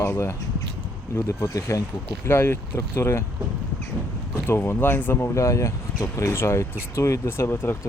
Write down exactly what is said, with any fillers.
але люди потихеньку купляють трактори. Хто в онлайн замовляє, хто приїжджають, тестують для себе трактори.